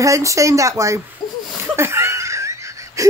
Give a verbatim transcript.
Head and shame that way.